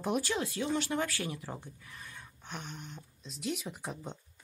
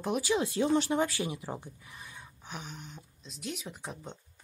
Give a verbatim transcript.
получилось, ее можно вообще не трогать. А здесь вот как бы